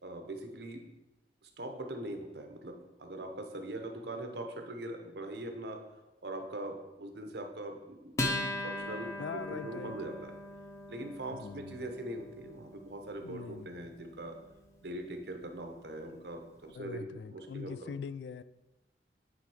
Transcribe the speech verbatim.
Basically stop button नहीं होता है। मतलब अगर आपका सरिया का दुकान है तो आप शटर गिरा बढ़ाइए अपना, और आपका उस दिन से आपका फंक्शनल हाँ, राइट, बंद हो राइट। जाता है। लेकिन फार्म्स में चीज़ें ऐसी नहीं होती हैं, वहाँ पे बहुत सारे बर्ड होते हुँ। हैं जिनका डेली टेक केयर करना होता है, उनका सबसे राइट, राइट। मोस्टली उनकी फीडिंग है।